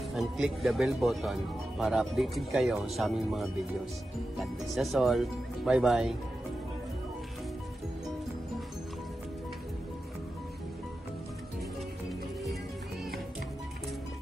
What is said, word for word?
and click the bell button para updated kayo sa aming mga videos. God bless us all. Bye-bye!